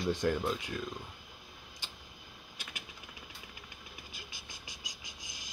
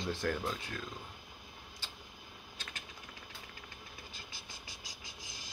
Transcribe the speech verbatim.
What they say about you?